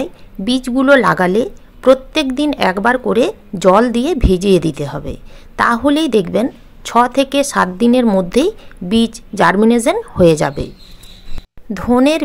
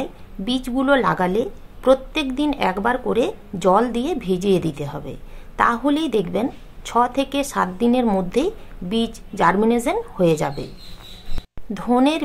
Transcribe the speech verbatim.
বীজগুলো লাগালে প্রত্যেক দিন একবার করে জল দিয়ে ভিজিয়ে দিতে হবে। তাহলেই দেখবেন ছ থেকে সাত দিনের মধ্যেই বীজ জার্মিনেশন হয়ে যাবে। ধনের